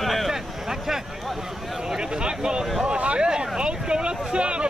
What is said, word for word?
Back ten, back ten. We'll get the hot call. Oh, hot call. Oh, it's going up the shadow.